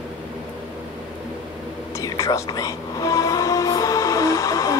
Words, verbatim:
Do you trust me?